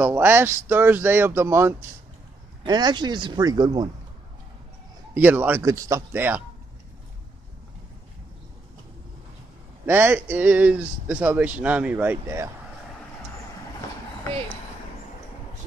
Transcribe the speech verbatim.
The last Thursday of the month, and actually it's a pretty good one. You get a lot of good stuff there. That is the Salvation Army right there. Hey.